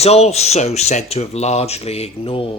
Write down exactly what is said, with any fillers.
Is also said to have largely ignored